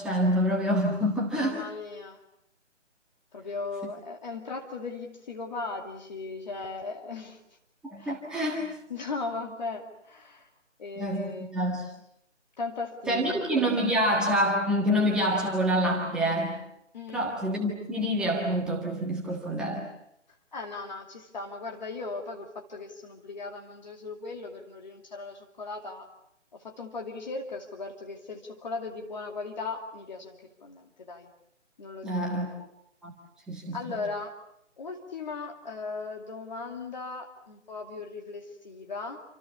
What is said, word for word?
Certo, proprio. Mamma mia, Sì. proprio è è un tratto degli psicopatici, cioè no vabbè. Eh, sì, mi Ehm, piace. tanta Cioè, non che non mi stima. piaccia, che non mi piaccia quella al latte, eh. Però se devo preferire, appunto, preferisco il fondello. Eh no, no, ci sta, ma guarda, io poi col fatto che sono obbligata a mangiare solo quello per non rinunciare alla cioccolata, ho fatto un po' di ricerca e ho scoperto che se il cioccolato è di buona qualità, mi piace anche il fondente, dai, non lo Eh, eh. sminuisco. Ah, sì, sì, sì. Allora, ultima eh, domanda un po' più riflessiva.